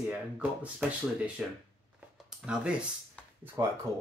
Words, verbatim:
here and got the special edition. Now this is quite cool.